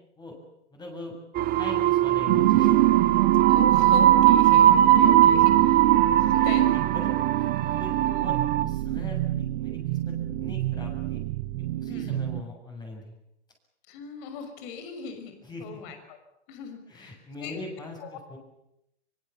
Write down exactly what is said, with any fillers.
वो मतलब nine months वाले oh okay okay okay then और उस समय मेरी किस्मत इतनी खराब थी कि उसी हुँ। समय वो ऑनलाइन थी। ओके ओह माय गॉड फिर मेरे पास कोई फ़ोन